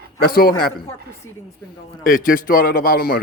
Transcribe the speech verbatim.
That's all happening. How long has the court proceedings been going on? It just started about a month.